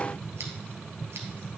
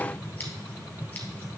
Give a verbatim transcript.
(no speech)